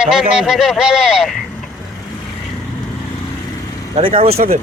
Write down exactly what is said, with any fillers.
গাড়ি কাগজটা দেন।